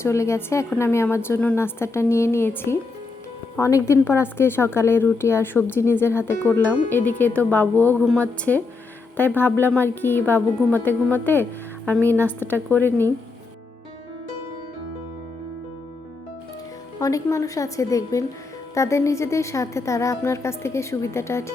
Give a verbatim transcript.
চলে গেছে। এখন আমি আমার জন্য নাস্তাটা নিয়ে নিয়েছি। অনেক দিন পর আজকে সকালে রুটি আর সবজি নিজের হাতে করলাম। এদিকে তো বাবুও ঘুমাচ্ছে, তাই ভাবলাম আর কি বাবু ঘুমাতে ঘুমাতে আমি নাস্তাটা করে নিই। অনেক মানুষ আছে দেখবেন তাদের নিজেদের স্বার্থে তারা আপনার কাছ থেকে সুবিধাটা